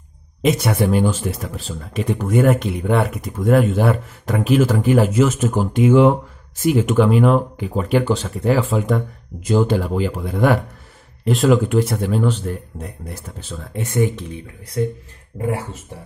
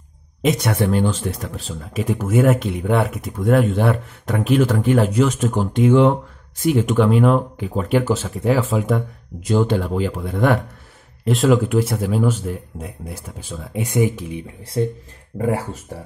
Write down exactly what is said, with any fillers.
echas de menos de esta persona, que te pudiera equilibrar, que te pudiera ayudar. Tranquilo, tranquila, yo estoy contigo, sigue tu camino, que cualquier cosa que te haga falta, yo te la voy a poder dar. Eso es lo que tú echas de menos de, de, de esta persona, ese equilibrio, ese reajustar.